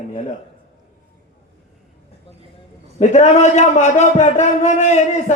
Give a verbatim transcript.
मित्रांनो, ज्या Madhav pattern any